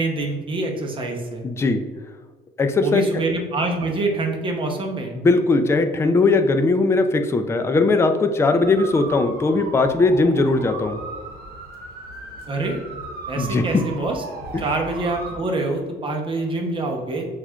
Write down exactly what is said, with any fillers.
दिन की एक्सरसाइज़ है। जी, वो भी एक्सरसाइज़ क्या सुबह के पाँच बजे ठंड के मौसम में। बिल्कुल, चाहे ठंड हो या गर्मी हो मेरा फिक्स होता है। अगर मैं रात को चार बजे भी सोता हूँ, तो भी पाँच बजे जिम ज़रूर जाता हूँ। अरे! ऐसे जी। कैसे बॉस? चार बजे आप सो रहे हो तो पाँच बजे जिम जाओगे?